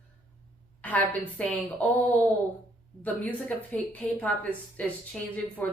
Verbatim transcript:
have been saying, oh, the music of K-pop is, is changing for